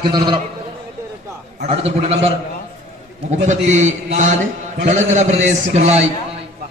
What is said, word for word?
അടുത്ത പുള്ളി നമ്പർ മുപ്പത്തിനാല് വെളങ്ങര പ്രദേശികളായി